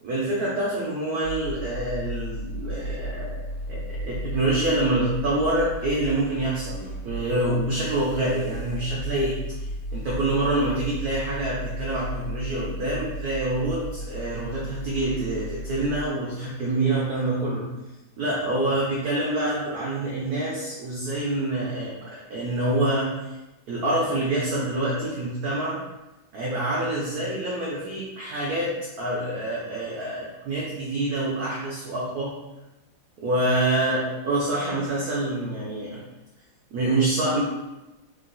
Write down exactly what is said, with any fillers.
الفكرة بتاعته إن هو ال ال آآ التكنولوجيا لمّا بتتطوّر إيه اللي ممكن يحصل وبشكل واقعي، يعني مش هتلاقي أنت كل مرّة لمّا تيجي تلاقي حاجة بتتكلّم عن التكنولوجيا قدّام، تلاقي روبوت آآ روبوتات هتيجي ت تقتلنا وتتحكّم بينا والكلام ده كلّه، لأ هو بيتكلّم بقى ك عن الناس وإزاي إن آآ إن هو القرف اللي بيحصل دلوقتي في المجتمع هيبقى عامل إزاي لمّا يبقى في حاجات آآ آآ تقنيات جديدة وأحدث وأقوى، وهو الصراحة مسلسل يعني م مش صع